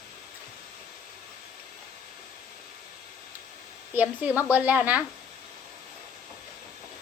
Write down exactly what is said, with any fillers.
เตรียมซื้อมาเบิ้ลแล้วนะ